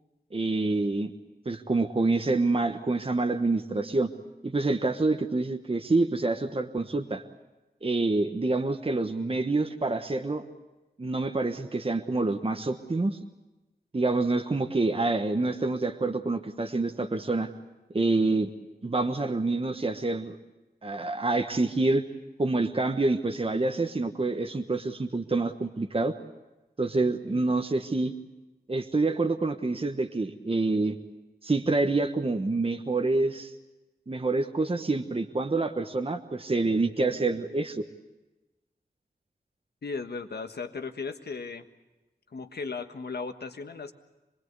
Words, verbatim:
eh, pues como con ese mal, con esa mala administración. Y pues el caso de que tú dices que sí, pues se hace otra consulta. Eh, digamos que los medios para hacerlo no me parecen que sean como los más óptimos. Digamos, no es como que ah, no estemos de acuerdo con lo que está haciendo esta persona. eh, vamos a reunirnos y hacer, a, a exigir como el cambio y pues se vaya a hacer, sino que es un proceso un poquito más complicado. Entonces, no sé si estoy de acuerdo con lo que dices de que eh, sí traería como mejores, mejores cosas siempre y cuando la persona pues se dedique a hacer eso. Sí, es verdad. O sea, ¿te refieres que como que la, como la votación en las